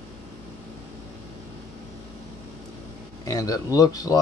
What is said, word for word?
And it looks like